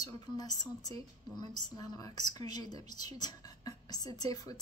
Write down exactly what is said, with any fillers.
Sur le plan de la santé, bon, même si c'est l'inverse que j'ai d'habitude, c'était faut